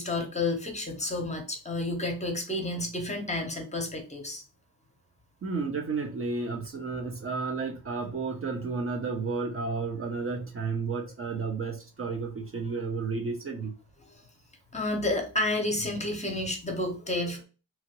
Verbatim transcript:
historical fiction so much. Uh, you get to experience different times and perspectives. Hmm, definitely. Abs- uh, It's uh, like a portal to another world or another time. What's uh, the best historical fiction you ever read recently? Uh, the, I recently finished the book Thief.